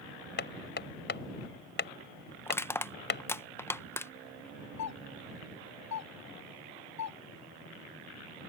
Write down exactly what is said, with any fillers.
(no speech)